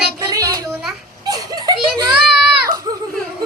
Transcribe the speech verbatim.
Nagre